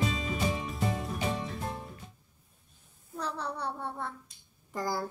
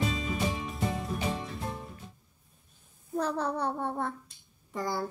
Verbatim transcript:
Wow, wow, wow, wow, wow. Ta-da.